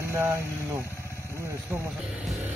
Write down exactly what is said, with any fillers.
Nah, ini loh. Wes,